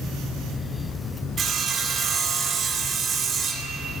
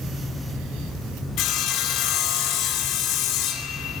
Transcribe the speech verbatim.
(no speech)